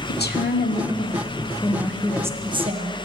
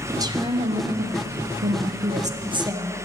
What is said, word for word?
Turn and let me know when he was consent.